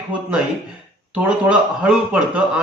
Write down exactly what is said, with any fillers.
होत नाही, थोडं थोडं हळू पडतं